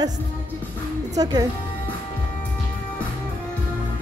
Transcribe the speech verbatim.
It's okay.